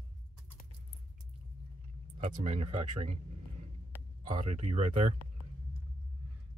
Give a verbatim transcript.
That's a manufacturing oddity right there.